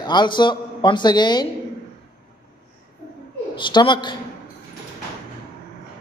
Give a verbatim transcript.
Also, once again, stomach.